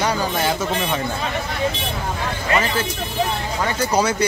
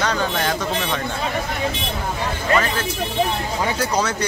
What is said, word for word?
না না না এত কমে হয় না, অনেকটাই অনেকটাই কমে পেয়ে